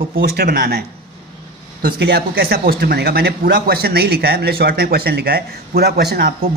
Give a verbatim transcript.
तो पोस्टर बनाना है, तो उसके लिए आपको कैसा पोस्टर बनेगा, मैंने पूरा क्वेश्चन नहीं लिखा है, मैंने शॉर्ट में क्वेश्चन लिखा है, पूरा क्वेश्चन आपको